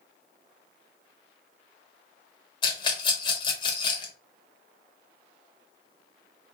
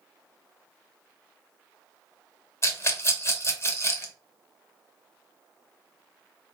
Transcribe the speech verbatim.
(no speech)